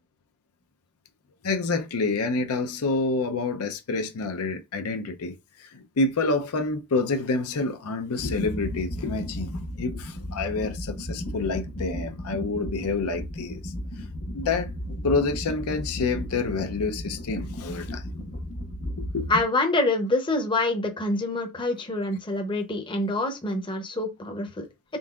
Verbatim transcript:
Exactly, and it also about aspirational ide- identity. People often project themselves onto celebrities. Imagine if I were successful like them, I would behave like this. That projection can shape their value system over time. I wonder if this is why the consumer culture and celebrity endorsements are so powerful.